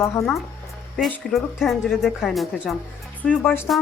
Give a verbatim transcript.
lahana beş kiloluk tencerede kaynatacağım. Suyu baştan